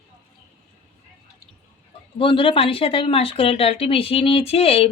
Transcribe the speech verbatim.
বন্ধুরা পানির সাথে আমি মাসকলাই ডালটি মিশিয়ে নিয়েছি। এই